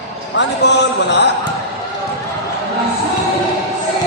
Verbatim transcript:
Money ball, wala.